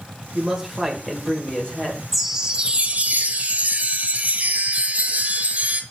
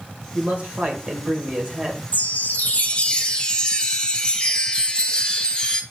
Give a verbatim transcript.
You must fight and bring me his head.